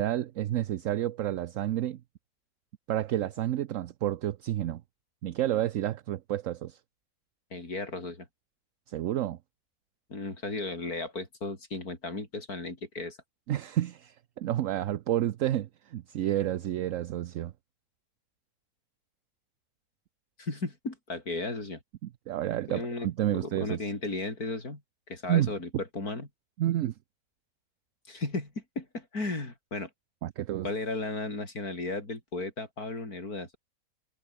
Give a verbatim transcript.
Es necesario para la sangre, para que la sangre transporte oxígeno. Ni que le voy a decir las respuestas, socio. El hierro, socio. ¿Seguro? Mm, socio, le ha puesto cincuenta mil pesos en leche que esa. No me va a dejar por usted. Sí era, sí era, socio. Para que vea, socio. Ahora, ahorita pregúnteme usted. Uno que es inteligente, socio, que sabe sobre el cuerpo humano. Mm. Bueno, más que todo. ¿Cuál era la nacionalidad del poeta Pablo Neruda?